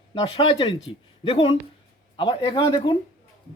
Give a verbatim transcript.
না সাড়ে চার ইঞ্চি। দেখুন আবার এখানে দেখুন